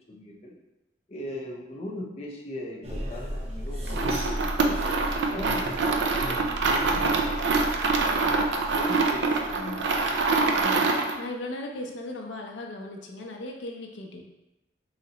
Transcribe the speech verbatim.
சொன்னீர்கள். எ உங்களோடு பேசிய இந்த தருணம் மிகவும் நான் இவ்வளோ நேரம் பேசினது ரொம்ப அழகா கவனிச்சீங்க. நிறைய கேள்வி கேட்டீங்க.